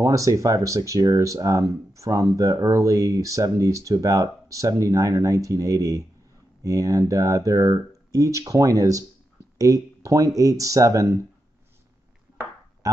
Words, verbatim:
I want to say five or six years, um, from the early seventies to about seventy-nine or nineteen eighty. And uh, they're, each coin is eight point eight seven